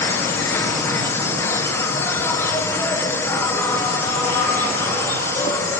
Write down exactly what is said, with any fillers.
(no speech)